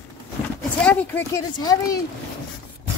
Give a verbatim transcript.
It's heavy, Cricket, it's heavy.